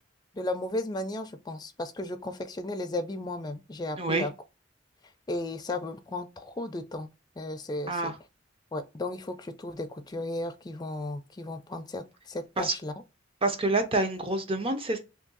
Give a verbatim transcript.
De la mauvaise manière, je pense, parce que je confectionnais les habits moi-même. J'ai appris à... Oui. co- Et ça me prend trop de temps. Euh, c'est, c'est... Ah, Ouais. Donc, il faut que je trouve des couturières qui vont, qui vont prendre cette, cette parce, tâche-là. parce que là, tu as une grosse demande, c'est...